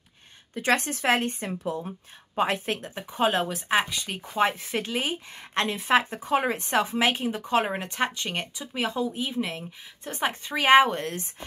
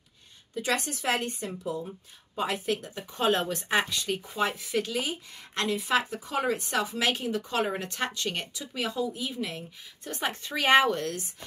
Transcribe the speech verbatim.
The dress is fairly simple, but I think that the collar was actually quite fiddly. And in fact, the collar itself, making the collar and attaching it, took me a whole evening. So it's like three hours